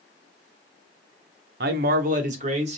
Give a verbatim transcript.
I marvel at his grace.